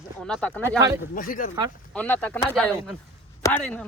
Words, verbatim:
ਉਹਨਾਂ ਤੱਕ ਨਾ ਜਾਓ, ਉਹਨਾਂ ਤੱਕ ਨਾ ਜਾਇਓ।